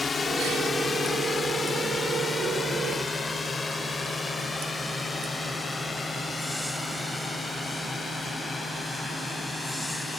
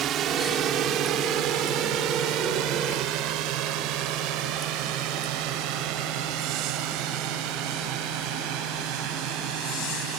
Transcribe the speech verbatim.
(no speech)